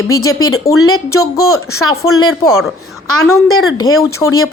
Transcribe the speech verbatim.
বিজেপির উল্লেখযোগ্য সাফল্যের পর আনন্দের ঢেউ ছড়িয়ে